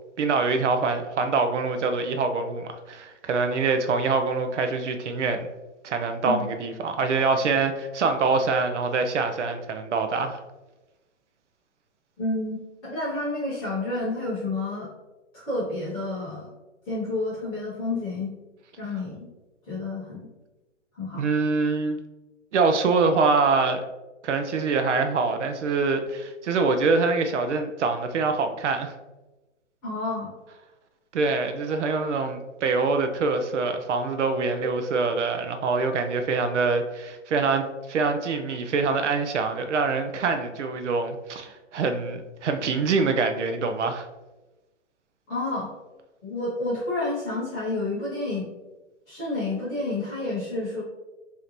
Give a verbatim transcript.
冰岛有一条环环岛公路叫做一号公路嘛，可能你得从一号公路开出去挺远才能到那个地方，而且要先上高山，然后再下山才能到达。嗯，那它那个小镇它有什么特别的建筑、特别的风景，让你觉得很很好？嗯，要说的话，可能其实也还好，但是就是我觉得它那个小镇长得非常好看。哦，对，就是很有那种北欧的特色，房子都五颜六色的，然后又感觉非常的、非常、非常静谧，非常的安详，就让人看着就有一种很很平静的感觉，你懂吗？哦，我我突然想起来有一部电影，是哪一部电影？它也是说